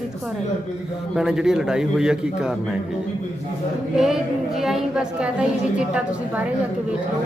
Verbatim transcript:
ਭੈਣੇ ਜਿਹੜੀ ਲੜਾਈ ਹੋਈ ਆ ਕੀ ਕਾਰਨ ਹੈ ਇਹ? ਇਹ ਜੀ ਆਈ ਬਸ ਕਹਤਾ ਹੀ ਵੀ ਚਿੱਟਾ ਤੁਸੀਂ ਬਾਹਰੇ ਜਾ ਕੇ ਵੇਚ ਲਓ।